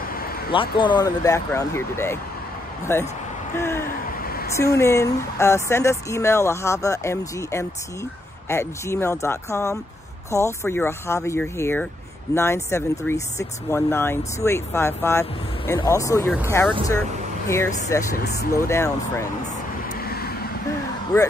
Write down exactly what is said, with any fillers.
A lot going on in the background here today, but tune in. Uh, send us email ahava m g m t at gmail dot com. Call for your Ahava Your Hair, nine seven three, six one nine, two eight five five, and also your character hair session. Slow down, friends. We're at